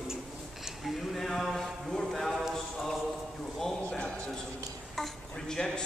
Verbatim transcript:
You now, your vows of your own baptism, reject